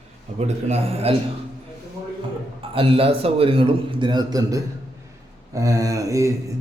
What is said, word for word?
അപ്പോൾ എടുക്കണ എല്ലാ സൗകര്യങ്ങളും ഇതിനകത്തുണ്ട്. ഈ